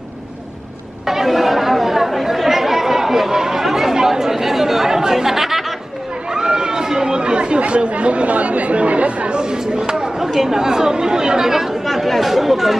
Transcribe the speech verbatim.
Okay, now so we will in the back class.